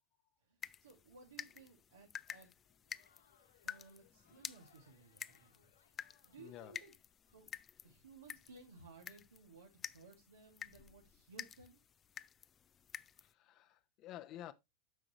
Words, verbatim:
So, what do you think at, at uh, let's, let me ask you something. Do you yeah. think oh, humans cling harder to what hurts them than what heals them? Yeah, yeah.